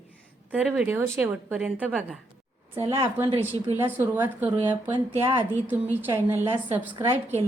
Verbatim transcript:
तर व्हिडिओ शेवटपर्यंत बघा। चला आपण रेसिपीला सुरुवात करूया, पण त्याआधी तुम्ही चॅनलला सबस्क्राइब केलं